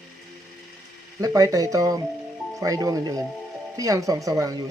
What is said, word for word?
และไปไต่ตองไฟดวงอื่นๆที่ยังส่องสว่างอยู่